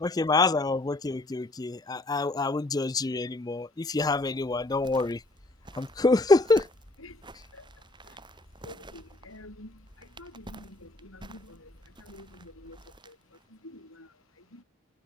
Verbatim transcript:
Okay, my answer. Okay, okay, okay. I, I I won't judge you anymore. If you have anyone, don't worry. I'm cool. Okay, um, I can't really think of, if I'm being honest, I can't really think of a lot of them, but it's been a while. I